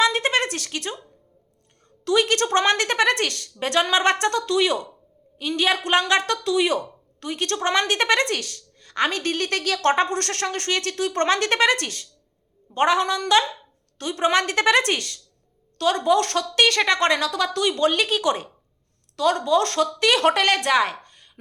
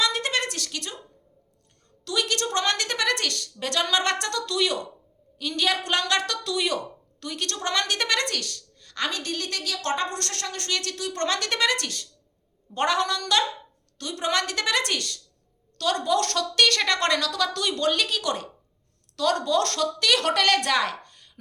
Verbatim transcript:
প্রমাণ দিতে পেরেছিস কিছু? তুই কিছু প্রমাণ দিতে পেরেছিস? বেজন্মার বাচ্চা তো তুইও, ইন্ডিয়ার কুলাঙ্গার তো তুইও। তুই কিছু প্রমাণ দিতে পেরেছিস? আমি দিল্লিতে গিয়ে কটা পুরুষের সঙ্গে শুয়েছি তুই প্রমাণ দিতে পেরেছিস? বরাহনন্দন, তুই প্রমাণ দিতে পেরেছিস? তোর বউ সত্যিই সেটা করে, নতুবা তুই বললি কি করে? তোর বউ সত্যিই হোটেলে যায়,